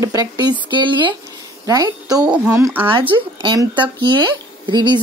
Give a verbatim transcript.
Practice के लिए, right. तो हम आज एम तक ये रिवीजन